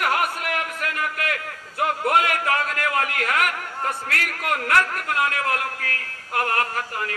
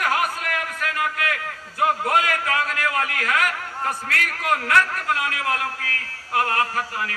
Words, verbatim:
हौसले अब सेना के जो गोले दागने वाली है, कश्मीर को नर्क बनाने वालों की अब आफत आने